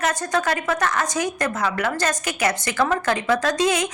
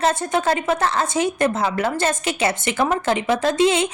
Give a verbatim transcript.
গাছে তো কারি পাতা আছেই, তো ভাবলাম যে আজকে ক্যাপসিকাম আর কারি পাতা দিয়েই